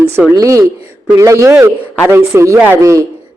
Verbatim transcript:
சொல்லி, பிள்ளையே அதை செய்யாதே,